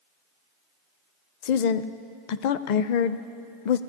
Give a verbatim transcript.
Susan, I thought I heard... was